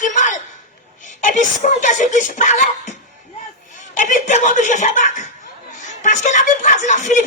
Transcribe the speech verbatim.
qui mal. Et puis, ce qu'on a sur disparaît. Et puis, le démon de Jésus fait bac. Parce que la Bible dit dans Philippe.